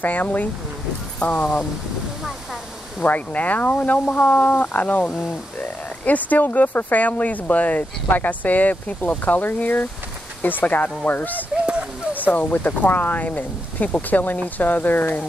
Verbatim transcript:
Family. Um, right now in Omaha, I don't, it's still good for families, but like I said, people of color here, it's gotten worse. So with the crime and people killing each other and